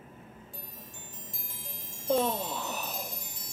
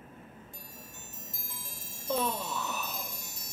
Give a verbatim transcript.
Oh.